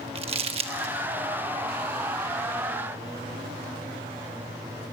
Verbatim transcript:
(no speech)